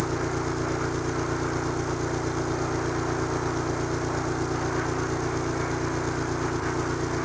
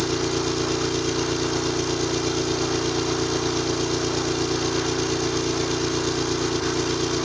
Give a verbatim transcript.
(no speech)